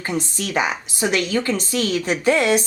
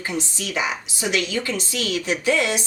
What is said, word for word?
You can see that so that you can see that this